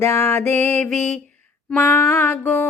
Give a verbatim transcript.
శారదాదేవి మా